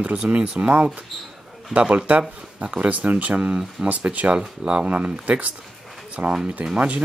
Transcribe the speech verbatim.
Într-un zoom out, double tap, dacă vreți să ne ducem în mod special la un anumit text sau la o anumită imagine.